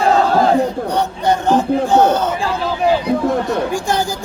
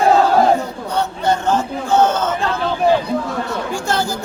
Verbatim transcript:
দ্বিতীয়ত দ্বিতীয়ত দ্বিতীয়ত